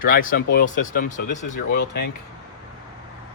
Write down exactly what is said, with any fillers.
dry sump oil system. So this is your oil tank.